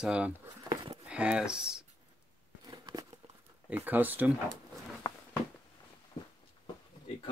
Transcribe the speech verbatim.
uh, has a custom